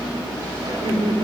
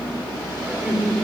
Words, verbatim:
(no speech)